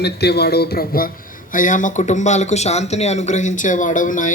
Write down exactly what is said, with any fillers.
ఎత్తేవాడవు ప్రభువా. అయ్యా మా కుటుంబాలకు శాంతిని అనుగ్రహించేవాడవు నాయన.